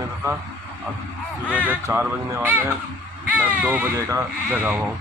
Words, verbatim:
था। अब सुबह के चार बजने वाले हैं, मैं दो बजे का जगा हुआ हूँ।